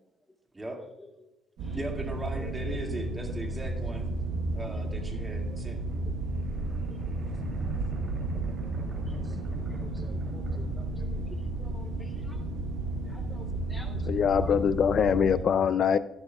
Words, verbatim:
Yep. Yep, and Orion, that is it. That's the exact one uh, that you had sent. So y'all brothers gonna have me up all night.